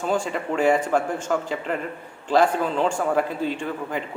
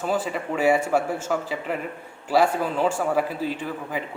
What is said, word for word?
সময় সেটা পড়ে আছে। বাদবাকি সব চ্যাপ্টারের ক্লাস এবং নোটস আমরা কিন্তু ইউটিউবে প্রোভাইড